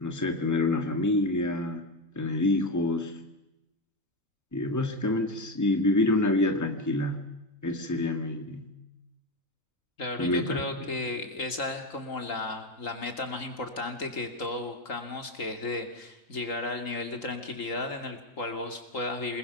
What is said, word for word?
no sé, tener una familia, tener hijos, y básicamente y vivir una vida tranquila. Ese sería mi, Claro, mi yo meta. creo que esa es como la, la meta más importante que todos buscamos, que es de llegar al nivel de tranquilidad en el cual vos puedas vivir